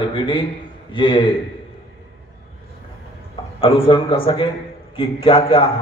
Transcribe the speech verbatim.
पीढ़ी ये अनुसरण कर सके कि क्या क्या